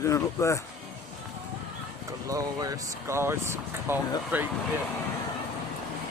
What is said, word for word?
Down up there. The lower skies concrete. Yeah.